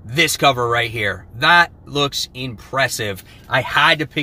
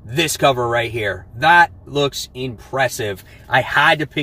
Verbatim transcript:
this cover right here. That looks impressive. I had to pick